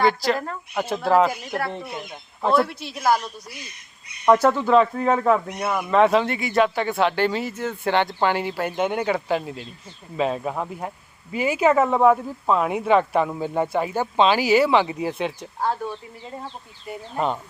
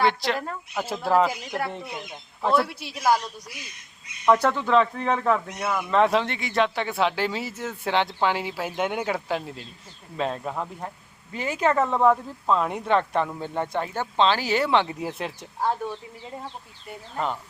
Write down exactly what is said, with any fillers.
ਵਿੱਚ ਅੱਛਾ ਦਰਖਤ ਦੇ ਕੋਈ ਵੀ ਚੀਜ਼ ਲਾ ਲਓ ਤੁਸੀਂ। ਅੱਛਾ ਤੂੰ ਦਰਖਤ ਦੀ ਗੱਲ ਕਰਦੀ ਆ, ਮੈਂ ਸਮਝੀ ਕਿ ਜਦ ਤੱਕ ਸਾਡੇ ਮੀਂਹ 'ਚ ਸਿਰਾਂ 'ਚ ਪਾਣੀ ਨਹੀਂ ਪੈਂਦਾ ਇਹਨਾਂ ਨੇ ਕੜਤਣ ਨਹੀਂ ਦੇਣੀ। ਮੈਂ ਕਹਾਂ ਵੀ ਹੈ ਵੀ ਇਹ ਕੀ ਗੱਲਬਾਤ ਵੀ ਪਾਣੀ ਦਰਖਤਾਂ ਨੂੰ ਮਿਲਣਾ ਚਾਹੀਦਾ, ਪਾਣੀ ਇਹ ਮੰਗਦੀ ਹੈ ਸਿਰ 'ਚ। ਆ ਦੋ ਤਿੰਨ ਜਿਹੜੇ ਹਾਂ ਪਪੀਤੇ ਨੇ ਨਾ